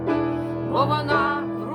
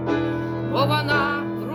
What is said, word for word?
бо вона